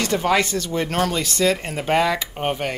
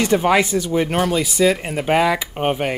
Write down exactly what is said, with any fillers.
These devices would normally sit in the back of a